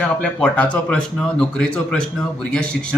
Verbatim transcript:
आपल्या पोटाचो प्रश्न, नोकरेचो प्रश्न, भुरग्या शिक्षण